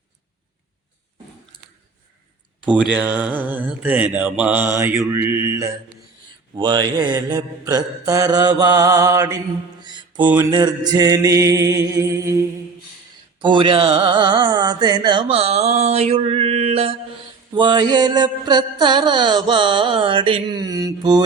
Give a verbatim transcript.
പുരാതനമായുള്ള വയലപ്രത്തറവാടിൻ Punarjani, പുരാതനമായുള്ള വയലപ്രത്തറവാടിൻ